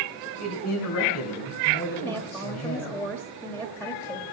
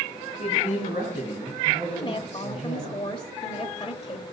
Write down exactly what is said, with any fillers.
Can I follow from his horse? Can I pet a kid?